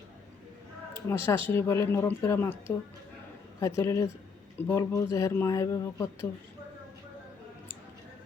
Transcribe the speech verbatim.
আমার শাশুড়ি বলে নরম করে মাখতো, খাইতে হলে বলবো যে এর মা এভাবে করতো।